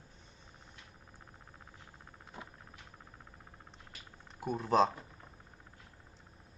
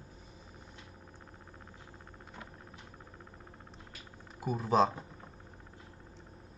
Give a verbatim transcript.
Kurwa.